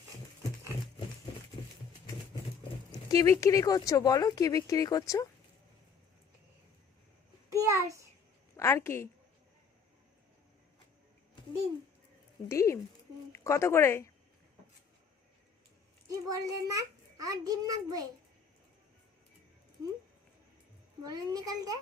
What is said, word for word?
কি বিক্রি করছো বলো, কি বিক্রি করছো? পেঁয়াজ। আর কি? ডিম। ডিম কত করে? কি বললে না আমার ডিম লাগবে? হুম বলেন নিকালতে।